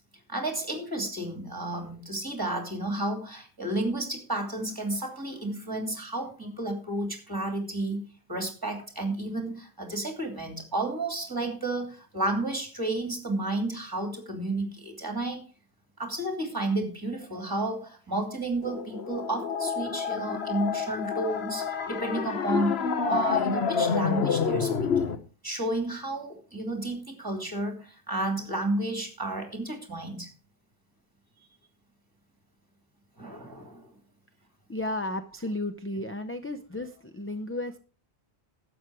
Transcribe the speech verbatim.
And it's interesting um, to see that, you know, how linguistic patterns can subtly influence how people approach clarity, respect, and even a disagreement, almost like the language trains the mind how to communicate. And I absolutely find it beautiful how multilingual people often switch, you know, emotional tones depending upon, uh, you know, which language they're speaking, showing how, you know, deeply culture and language are intertwined. Yeah, absolutely. And I guess this linguist